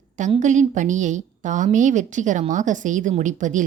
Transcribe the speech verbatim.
தங்களின் பணியை தாமே வெற்றிகரமாக செய்து முடிப்பதில்